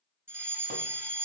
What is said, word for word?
(no speech)